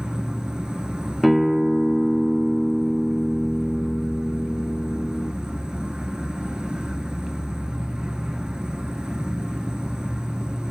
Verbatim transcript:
(no speech)